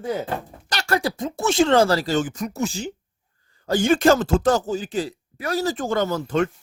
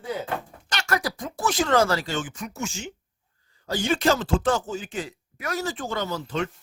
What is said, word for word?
근데 딱 할 때 불꽃이 일어난다니까. 여기 불꽃이. 아 이렇게 하면 더 따갑고 이렇게 뼈 있는 쪽으로 하면 덜